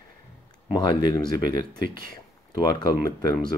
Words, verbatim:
Mahallelerimizi belirttik. Duvar kalınlıklarımızı